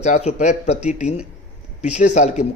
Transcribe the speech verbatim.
पचास रुपये प्रति टीन पिछले साल के